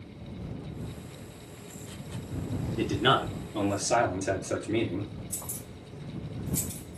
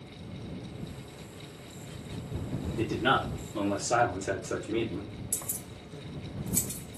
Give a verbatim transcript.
It did not, unless silence had such meaning.